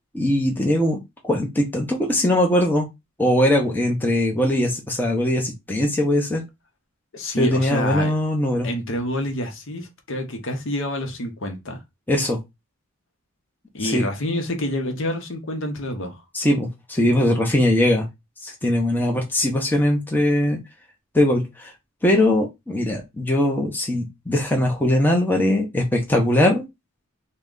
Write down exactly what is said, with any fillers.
Y tenía como cuarenta y tantos goles, si no me acuerdo. O era entre goles y, as- o sea, goles y asistencia, puede ser. Sí, Pero o tenía sea, buenos números. entre goles y así, creo que casi llegaba a los cincuenta. Eso, Y sí. Rafinha yo sé que llega, llega a los cincuenta entre los dos. Sí, po. Sí, pues Rafinha llega. Sí, tiene buena participación entre de gol. Pero, mira, yo si dejan a Julián Álvarez, espectacular.